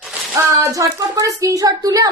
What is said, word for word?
ঝটপট করে স্ক্রিনশট তুলে